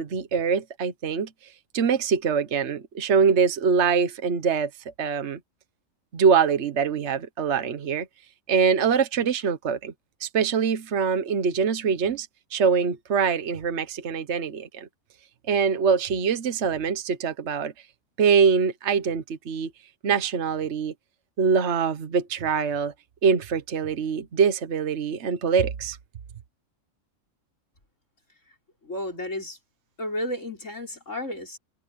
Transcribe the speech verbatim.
the earth, I think, to Mexico again, showing this life and death um, duality that we have a lot in here, and a lot of traditional clothing, especially from indigenous regions, showing pride in her Mexican identity again. And well, she used these elements to talk about pain, identity, nationality, love, betrayal, infertility, disability, and politics. Whoa, that is a really intense artist.